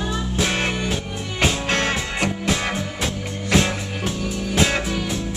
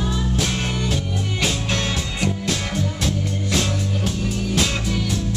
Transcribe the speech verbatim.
(no speech)